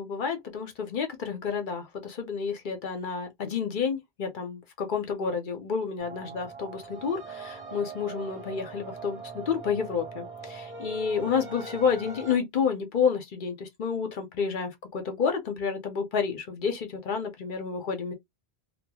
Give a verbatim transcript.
Бывает, потому что в некоторых городах, вот особенно если это на один день, я там в каком-то городе, был у меня однажды автобусный тур, мы с мужем мы поехали в автобусный тур по Европе. И у нас был всего один день, ну и то не полностью день. То есть мы утром приезжаем в какой-то город, например, это был Париж, в десять утра, например, мы выходим